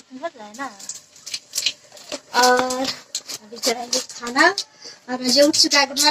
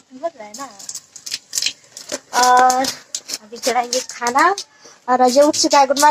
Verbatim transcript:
समझ रहे ना। और अभी चढ़ाएंगे खाना और अजय उठ चुका है। Good morning.